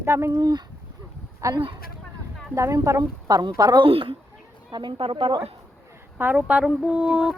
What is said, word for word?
daming ano, daming parong parong parong daming paro-paro paro-parong buk.